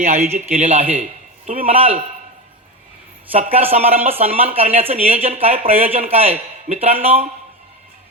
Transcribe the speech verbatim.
आयोजित केलेला आहे। तुम्ही म्हणाल सत्कार समारंभ सन्मान करण्याचं नियोजन काय, प्रयोजन काय? मित्रांनो,